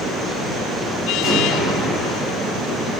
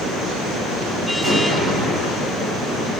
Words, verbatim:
(no speech)